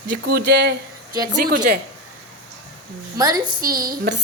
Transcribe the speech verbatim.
Jikuje. Jikuje. Mercy.